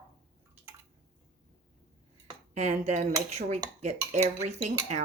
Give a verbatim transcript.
And then make sure we get everything out.